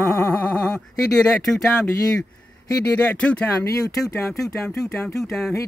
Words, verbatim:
He did that two times to you. He did that two times to you. Two times, two times, two times, two times. He